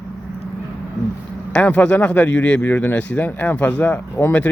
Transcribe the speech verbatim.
En fazla ne kadar yürüyebiliyordun eskiden? En fazla on metre